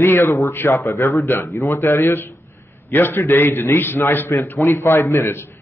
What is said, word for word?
any other workshop I've ever done. You know what that is? Yesterday, Denise and I spent twenty-five minutes